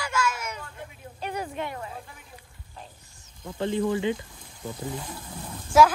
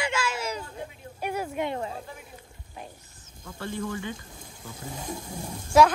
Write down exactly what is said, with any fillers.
Is this going to work? Properly hold it. Properly. So